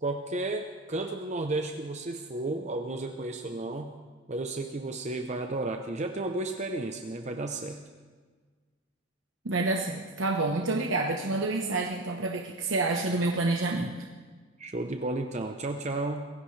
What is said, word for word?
Qualquer canto do Nordeste que você for, alguns eu conheço ou não, mas eu sei que você vai adorar aqui. Já tem uma boa experiência, né? Vai dar certo. Vai dar certo. Tá bom, muito obrigada. Eu te mando mensagem então para ver o que que você acha do meu planejamento. Show de bola então. Tchau, tchau.